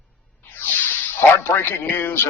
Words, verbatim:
Heartbreaking news.